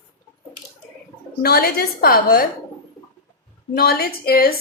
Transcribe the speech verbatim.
Knowledge is power. Knowledge is